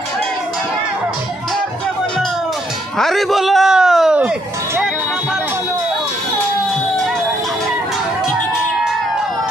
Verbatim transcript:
हरी बोलो एक नंबर बोलो।